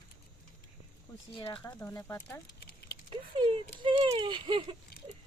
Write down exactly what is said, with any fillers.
কুচিয়ে রাখা ধনেপাতা